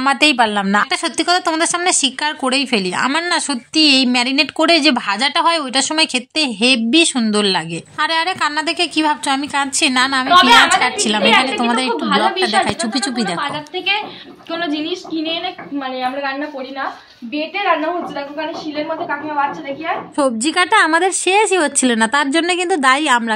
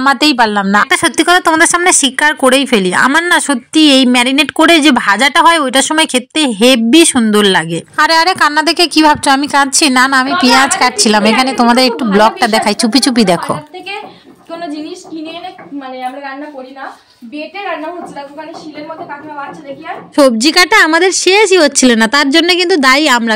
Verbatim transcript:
থামাতেই পারলাম না। এটা সত্যি কথা তোমাদের সামনে স্বীকার করেই ফেলি, আমার না সত্যি এই ম্যারিনেট করে যে ভাজাটা হয় ওইটার সময় খেতে হেভি সুন্দর লাগে। আরে আরে কান্না দেখে কি ভাবছো আমি কাঁদছি? না না আমি পেঁয়াজ কাটছিলাম। এখানে তোমাদের একটু ব্লগটা দেখাই, চুপি চুপি দেখো। কোনো জিনিস কিনে এনে মানে আমরা রান্না করি না, বেটে রান্না হচ্ছে। দেখো কানে শিলের মধ্যে কাকিমা বাচ্চা দেখি। আর সবজি কাটা আমাদের শেষই হচ্ছিল না, তার জন্য কিন্তু দায়ী আমরা।